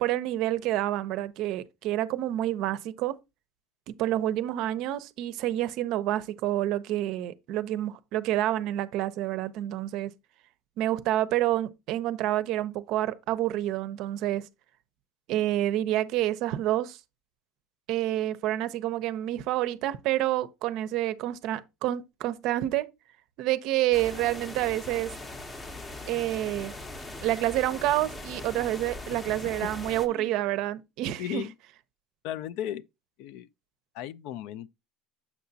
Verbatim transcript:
por el nivel que daban, ¿verdad? Que, que era como muy básico, tipo en los últimos años, y seguía siendo básico lo que, lo que, mo- lo que daban en la clase, ¿verdad? Entonces me gustaba, pero encontraba que era un poco ar- aburrido. Entonces eh, diría que esas dos eh, fueron así como que mis favoritas, pero con ese constra- con- constante de que realmente a veces eh, la clase era un caos y otras veces la clase era muy aburrida, ¿verdad? Y Sí, realmente eh, hay momentos.